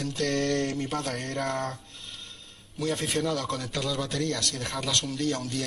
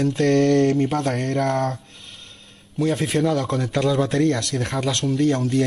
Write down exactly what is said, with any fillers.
Mi padre era muy aficionado a conectar las baterías y dejarlas un día, un día